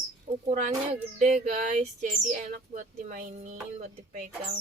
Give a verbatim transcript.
Ukurannya gede guys, jadi enak buat dimainin, buat dipegang.